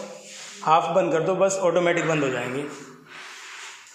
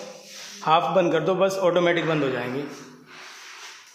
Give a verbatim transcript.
Half बंद कर दो, बस ऑटोमेटिक बंद हो जाएंगी।